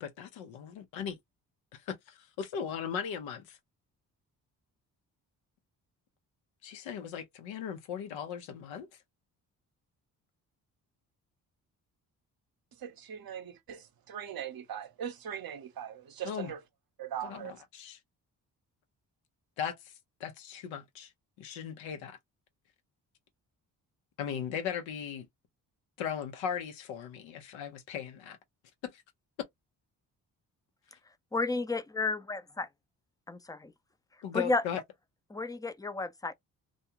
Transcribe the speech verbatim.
but that's a lot of money. That's a lot of money a month. She said it was like three hundred forty dollars a month. She said two ninety. It's three ninety-five. It was three ninety-five. It was just oh, under four hundred dollars. Gosh. That's that's too much. You shouldn't pay that. I mean, they better be throwing parties for me if I was paying that. Where do you get your website? I'm sorry. Go, where, do you, go ahead. Where do you get your website?